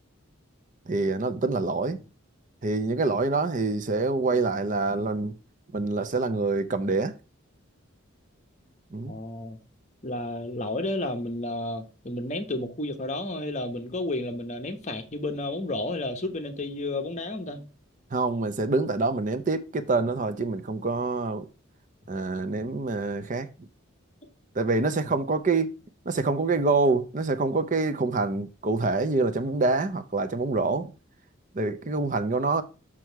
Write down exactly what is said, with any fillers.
thì nó tính là lỗi. Thì những cái lỗi đó thì sẽ quay lại là, là mình là sẽ là người cầm đĩa. Ừ. Ờ, là lỗi đó là mình ờ, mình mình ném từ một khu vực nào đó thôi, hay là mình có quyền là mình ờ, ném phạt như bên ờ, bóng rổ hay là sút penalty như ờ, bóng đá không ta? Không, mình sẽ đứng tại đó mình ném tiếp cái tên đó thôi, chứ mình không có à, ném à, khác. Tại vì nó sẽ không có cái nó sẽ không có cái goal, nó sẽ không có cái khung thành cụ thể như là trong bóng đá hoặc là trong bóng rổ. Thì cái khung thành của nó